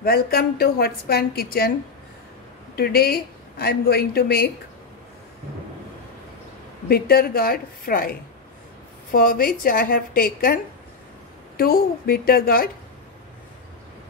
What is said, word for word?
Welcome to Hotspan Kitchen. Today I am going to make bitter gourd fry, for which I have taken two bitter gourd